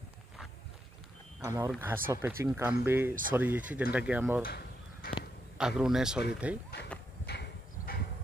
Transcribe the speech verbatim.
आमर घास पेचिंग काम भी सरी जेटा कि आमर आगु नहीं सरी थी।